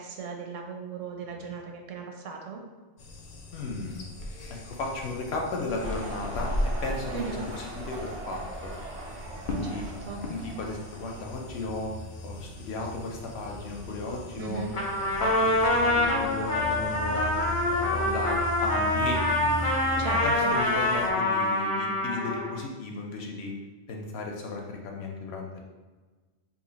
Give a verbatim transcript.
del lavoro, della giornata che è appena passato? Mhmm, ecco, faccio un recap della giornata e penso a queste Mh-mh. cose che ho fatto. Quindi Certo. mi dico ad esempio: "Guarda, oggi ho ho studiato questa pagina", oppure "Oggi Mh-mh. ho fatto questo libro, ho preso un'ora per guardare avanti". E questo mi Certo. permette di di di vedere il positivo invece di pensare e sovraccaricarmi anche durante